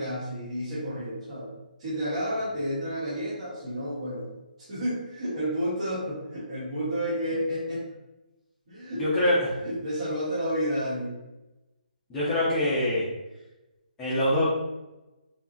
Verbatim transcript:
así dice corriendo, ¿sabes? Si te agarran, te dan una galleta, si no, bueno. El punto, el punto es que Yo creo, le salvaste la vida a alguien. yo creo que en los dos